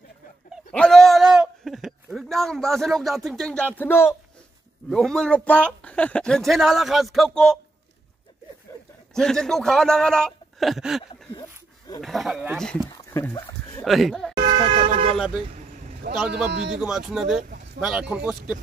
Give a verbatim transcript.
Alo alo. Nang basalok dating ting jatno. Umul ropa. Chen chen ala khas ko. Chen chen ko khana ngana. Oi. Kalau jual ada, kalau kita bidi ko macam ada, malah kon ko skip.